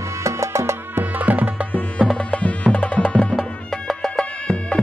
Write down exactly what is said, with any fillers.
(no speech)